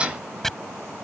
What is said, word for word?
(no speech)